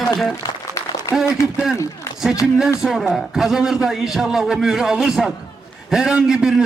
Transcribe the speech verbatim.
Bu ekipten seçimden sonra kazanır da inşallah o mührü alırsak herhangi birini